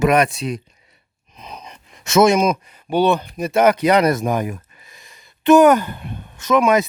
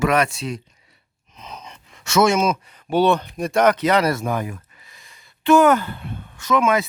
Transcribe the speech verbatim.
праці. Що йому було не так, я не знаю. То, що майстер